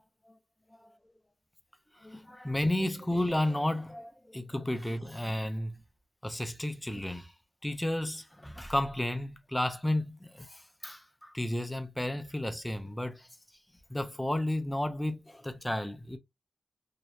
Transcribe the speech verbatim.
Many schools are not equipped and autistic children. Teachers complain, classmates teaches, and parents feel ashamed. But the fault is not with the child. It